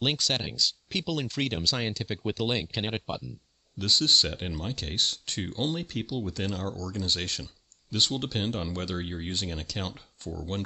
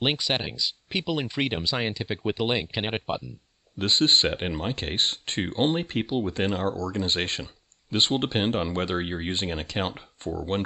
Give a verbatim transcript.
Link settings. People in Freedom Scientific with the link and edit button. This is set, in my case, to only people within our organization. This will depend on whether you're using an account for one